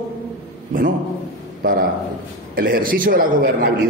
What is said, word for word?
bueno, para el ejercicio de la gobernabilidad.